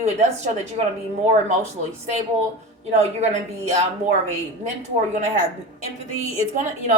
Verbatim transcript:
It does show that you're going to be more emotionally stable. You know, you're going to be uh, more of a mentor. You're going to have empathy. It's going to, you know,